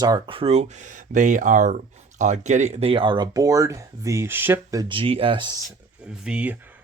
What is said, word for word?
our crew. They are uh, getting. They are aboard the ship, the G S V